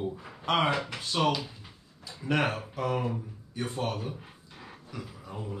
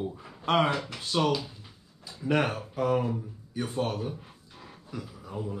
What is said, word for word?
All right, so now um, your father. I don't want